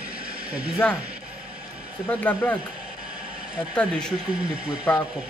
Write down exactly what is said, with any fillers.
C'est bizarre. C'est pas de la blague. Il y a tas de choses que vous ne pouvez pas comprendre.